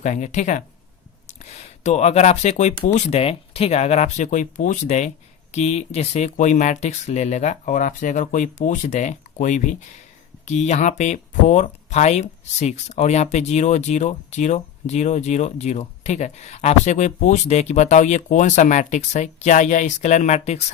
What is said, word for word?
कहेंगे, ठीक है। तो अगर आपसे कोई पूछ दे, ठीक है, अगर आपसे कोई पूछ दे कि जैसे कोई मैट्रिक्स ले लेगा और आपसे अगर कोई पूछ दे कोई भी कि यहाँ पे फोर फाइव सिक्स और यहाँ पे zero zero zero zero zero zero, ठीक है, आपसे कोई पूछ दे कि बताओ ये कौन सा मैट्रिक्स है, क्या यह स्केलर मैट्रिक्स